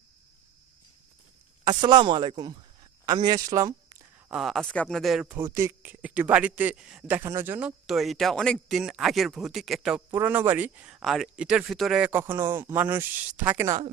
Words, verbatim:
আসসালামু আলাইকুম, আমি আসলাম আজকে আপনাদের ভৌতিক একটি বাড়িতে দেখানোর জন্য। তো এটা অনেক দিন আগের ভৌতিক একটা পুরনো বাড়ি, আর এটার ভিতরে কখনো মানুষ থাকে না।